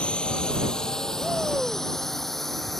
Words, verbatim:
(no speech)